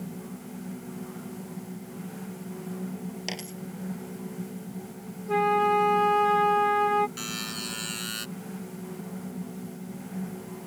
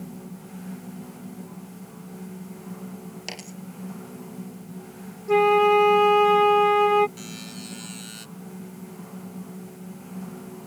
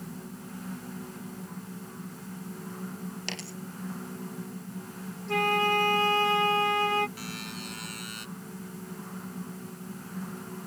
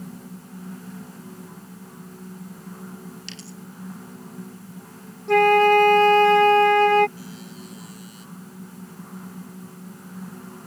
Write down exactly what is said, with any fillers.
(no speech)